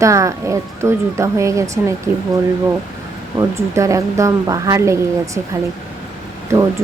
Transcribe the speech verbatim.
জুতা এত জুতা হয়ে গেছে না কি বলবো, ওর জুতার একদম বাহার লেগে গেছে খালি। তো